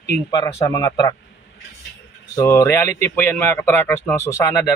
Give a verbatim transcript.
king para sa mga truck. So reality po yan mga ka-truckers, no? So sana